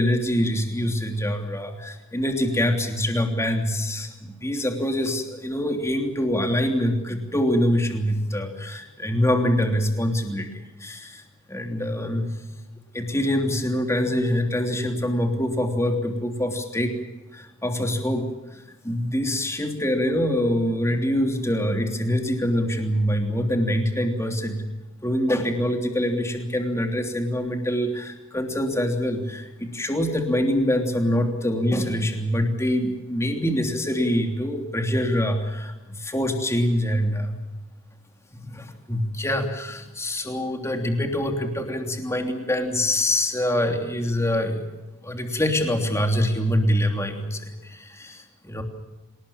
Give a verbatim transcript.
energy res- usage or uh, energy caps instead of bans. These approaches, you know, aim to align crypto innovation with uh, environmental responsibility. And um, Ethereum's, you know, transition transition from a proof of work to proof of stake offers hope. This shift, uh, you know, reduced uh, its energy consumption by more than ninety-nine percent, proving that technological evolution can address environmental concerns as well. It shows that mining bans are not the only solution, but they may be necessary to pressure uh, force change. And uh, Yeah, so the debate over cryptocurrency mining bans uh, is uh, a reflection of larger human dilemma, I would say. You know,